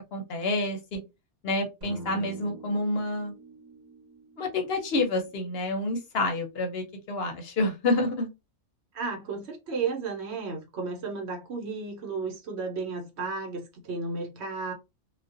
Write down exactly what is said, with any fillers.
acontece, né, pensar mesmo como uma uma tentativa, assim, né, um ensaio para ver que que eu acho. Ah, com certeza, né. Começa a mandar currículo, estuda bem as vagas que tem no mercado.